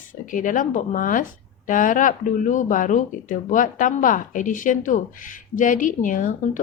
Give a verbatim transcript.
Okey, dalam bob mask, darab dulu baru kita buat tambah addition tu. Jadinya untuk